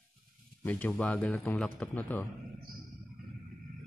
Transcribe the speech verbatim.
Medyo bagal na tong laptop na to.